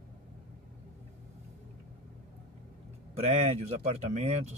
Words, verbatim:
prédios, apartamentos.